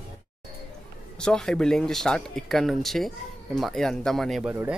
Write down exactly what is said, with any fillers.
So ఈ building start ఇక్కడ నుంచి ఇదంతా మా నేబర్హుడే.